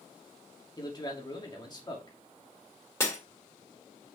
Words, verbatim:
He looked around the room and no one spoke.